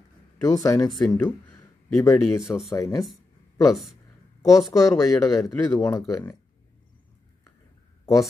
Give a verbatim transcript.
to sign X into D by D X of sine X plus cos square വൈയുടെ കാര്യത്തിൽ ഇത് കണക്ക് തന്നെ കോസ്